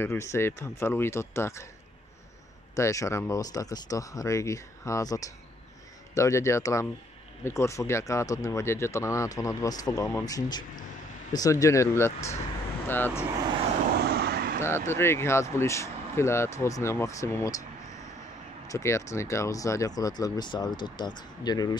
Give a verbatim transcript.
Gyönyörű szép, felújították. Teljesen rendbe hozták ezt a régi házat. De hogy egyáltalán mikor fogják átadni, vagy egyáltalán át van adva, azt fogalmam sincs. Viszont gyönyörű lett. Tehát, tehát a régi házból is ki lehet hozni a maximumot. Csak érteni kell hozzá, gyakorlatilag visszaállították. Gyönyörű.